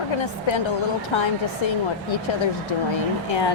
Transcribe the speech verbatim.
We're going to spend a little time just seeing what each other's doing, and